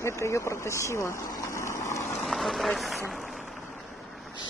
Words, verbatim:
Это ее протащила по трассе.